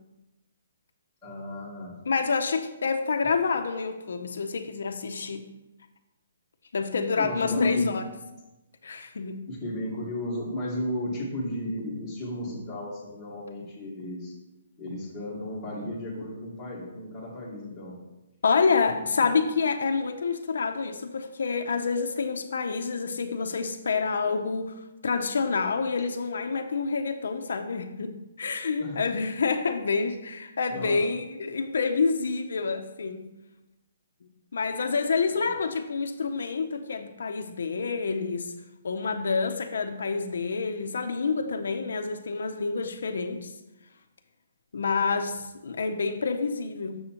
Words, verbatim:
Ah, Mas eu achei que deve estar gravado no YouTube, se você quiser assistir. Deve ter durado nossa, umas agora eu três fiquei, horas. fiquei bem curioso. Mas o tipo de estilo musical, assim, normalmente eles, eles cantam varia de acordo com o país, com cada país, então. Olha, sabe que é, é muito misturado isso, porque às vezes tem uns países assim que você espera algo tradicional e eles vão lá e metem um reggaeton, sabe? É, é bem, é Nossa, bem imprevisível, assim. Mas às vezes eles levam, tipo, um instrumento que é do país deles, ou uma dança que é do país deles, a língua também, né? Às vezes tem umas línguas diferentes, mas é bem previsível.